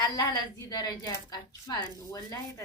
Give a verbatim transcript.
الله ለዚህ ደረጃ ያብቃችሁ ማለት ነው ወላሂ